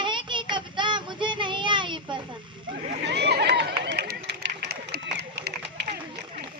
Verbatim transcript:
है कि कविता मुझे नहीं आई पसंद।